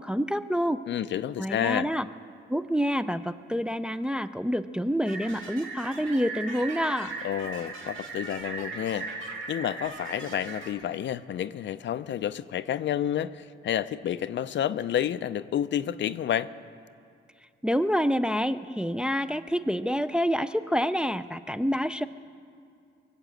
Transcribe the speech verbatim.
khẩn cấp luôn. Ừm, chữ tống từ Ngoài ra xa. đó, thuốc nha và vật tư đa năng á, cũng được chuẩn bị để mà ứng phó với nhiều tình huống đó. Ồ, có vật tư đa năng luôn ha. Nhưng mà có phải là bạn là vì vậy ha, mà những cái hệ thống theo dõi sức khỏe cá nhân á, hay là thiết bị cảnh báo sớm bệnh lý á, đang được ưu tiên phát triển không bạn? Đúng rồi nè bạn, hiện à, các thiết bị đeo theo dõi sức khỏe nè và cảnh báo sớm